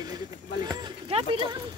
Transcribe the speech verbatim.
Grabe lang.